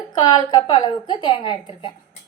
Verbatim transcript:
கால் cup அளவுக்கு தேங்காய் எடுத்துருக்கேன்.